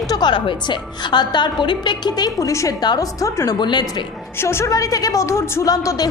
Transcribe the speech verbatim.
করা হয়েছে আর তার পরিপ্রেক্ষিতেই পুলিশের দ্বারস্থ তৃণমূল নেত্রী। শ্বশুরবাড়ি থেকে বধূর ঝুলন্ত দেহ